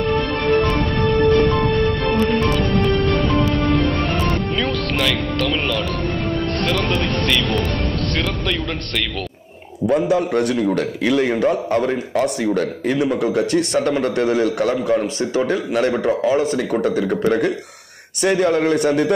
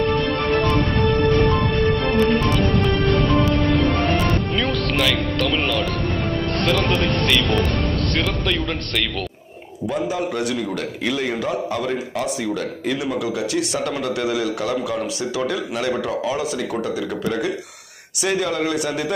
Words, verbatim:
News nine Tamil Nadu, சிறந்ததை செய்வோம், சிரத்தையுடன் செய்வோம். வந்தால் ரஜினியுடன், இல்லை என்றால் அவரின் ஆசையுடன். இந்து மக்கள் கட்சி சட்டமன்ற தேர்தலில் களம் காணும் சித்தோட்டில் நடைபெற்ற ஆலோசனை கூட்டத்திற்கு பிறகு செய்தியாளர்களை சந்தித்த